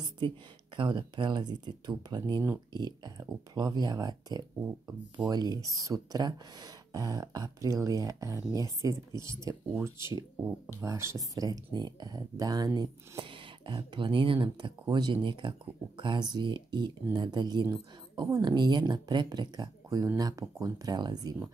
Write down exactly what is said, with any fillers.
kao da prelazite tu planinu i uh, uplovljavate u bolje sutra. Uh, april je uh, mjesec gdje ćete ući u vaše sretne uh, dane. Uh, planina nam također nekako ukazuje i na daljinu. Ovo nam je jedna prepreka koju napokon prelazimo.